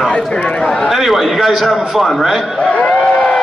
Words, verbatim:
Anyway, you guys having fun, right?